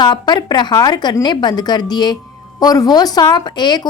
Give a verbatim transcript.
सांप पर प्रहार करने बंद कर दिए और वो सांप एक